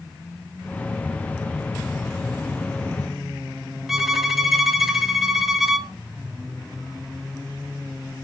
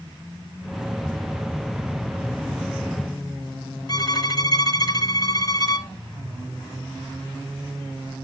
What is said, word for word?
(no speech)